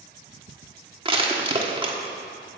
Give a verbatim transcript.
(no speech)